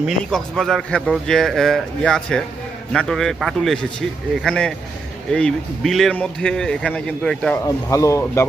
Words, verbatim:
Mini Cox's Bazar খ্যাত যে ইয়ে আছে নাটোরের পাটুলে এসেছি। এখানে এই বিলের মধ্যে এখানে কিন্তু একটা ভালো